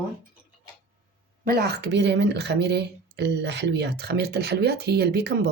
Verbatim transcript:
ملعقة كبيرة من الخميرة الحلويات. خميرة الحلويات هي البيكنج